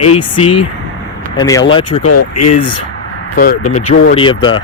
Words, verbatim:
A C and the electrical is, for the majority of the